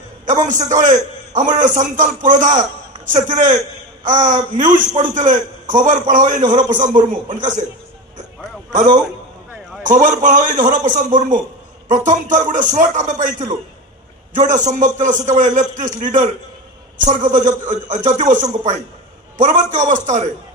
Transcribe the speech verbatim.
एवं सेतबेले हमर संताल पुरोधा सेतिरे न्यूज पढुतले खबर पढावे हरप्रसाद मुर्मू उनका से बादो खबर पढावे हरप्रसाद मुर्मू प्रथम थर गोटे स्लॉट आमे पाइथिलु जोटा संभव तला सेतबेले लेफ्टिस्ट लीडर स्वर्गत ज्योति बसु को पाई परवर्ती अवस्था रे